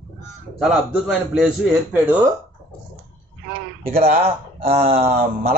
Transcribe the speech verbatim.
చాలా అద్భుతమైన ప్లేసు ఏర్పాడు. ఇక్కడ మల